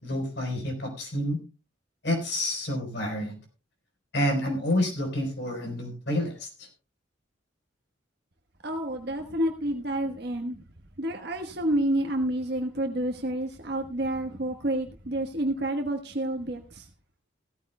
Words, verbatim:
lo-fi hip hop scene. It's so varied, and I'm always looking for a new playlist. Oh, definitely dive in. There are so many amazing producers out there who create these incredible chill beats.